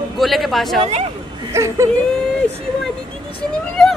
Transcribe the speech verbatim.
गोले के पास आओ। शिवानी दीदी से नहीं मिलो।